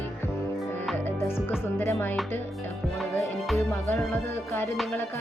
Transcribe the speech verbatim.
എന്താ സുഖസുന്ദരമായിട്ട് പോകുന്നത്. എനിക്കൊരു മകളുള്ളത് കാര്യം നിങ്ങളൊക്കെ